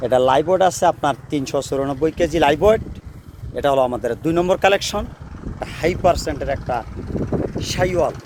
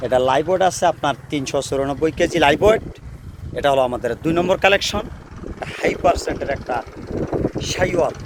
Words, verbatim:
এটা live weight আছে আপনার তিনশো চুরানব্বই কেজি লাইভ ওয়েট। এটা হলো আমাদের দুই নম্বর কালেকশন, হাই পার্সেন্টের একটা শাইওয়াল